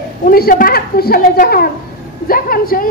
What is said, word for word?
উনিশশো বাহাত্তর সালে যখন যখন সেই